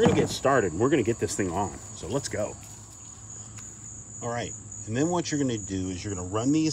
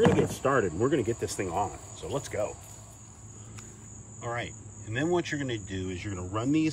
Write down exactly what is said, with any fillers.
We're gonna get started and we're gonna get this thing on. So let's go. All right, and then what you're gonna do is you're gonna run these